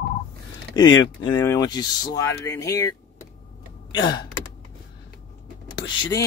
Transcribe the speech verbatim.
Anywho, and then we want you to slide it in here. Push it in.